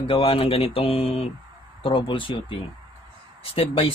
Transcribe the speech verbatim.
gawa ng ganitong troubleshooting. Step by